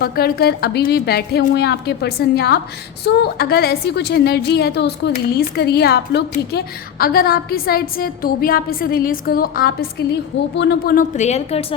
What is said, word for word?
पकड़कर अभी भी बैठे हुए हैं आपके पर्सन या आप। सो so, अगर ऐसी कुछ एनर्जी है तो उसको रिलीज़ करिए आप लोग, ठीक है। अगर आपकी साइड से तो भी आप इसे रिलीज़ करो। आप इसके लिए होपोनोपोनो प्रेयर कर सकते